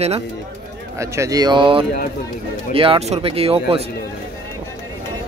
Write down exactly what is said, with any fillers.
है ना। अच्छा जी, और ये आठ सौ रुपये की, ये आठ सौ रुपये की, ओ कौन सी